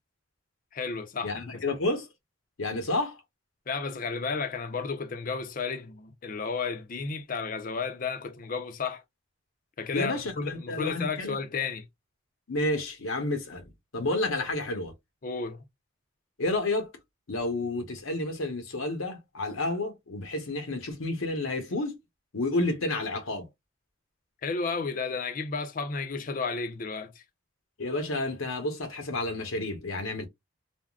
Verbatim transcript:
حلو، يعني صح. انا كده فزت، يعني صح. لا بس خلي بالك، انا برضو كنت مجاوب السؤال اللي هو الديني بتاع الغزوات ده، انا كنت مجاوبه صح. يا فكده باشا المفروض انت المفروض لو اسالك هنتكلم، سؤال تاني. ماشي يا عم اسال. طب اقول لك على حاجه حلوه، قول. ايه رايك لو تسالني مثلا السؤال ده على القهوه، وبحيث ان احنا نشوف مين فينا اللي هيفوز، ويقول للتاني على عقاب. حلو قوي ده ده انا هجيب بقى اصحابنا يجوا يشهدوا عليك دلوقتي. يا باشا انت بص هتحاسب على المشاريب، يعني اعمل.